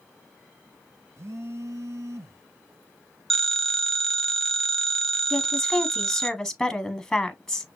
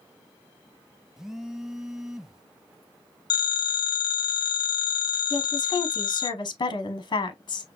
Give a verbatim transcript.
Yet his fancies serve us better than the facts.